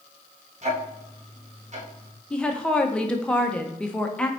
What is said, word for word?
He had hardly departed before